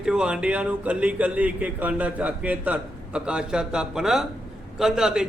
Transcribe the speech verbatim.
ਜੋ ਆਂਡਿਆਂ ਨੂੰ ਕੱਲੀ ਕੱਲੀ ਇੱਕ ਇੱਕ ਆਂਡਾ ਚੱਕ ਕੇ ਧਰ ਆਕਾਸ਼ਾ ਤਾਂ ਆਪਣਾ ਕੰਧਾਂ ਤੇ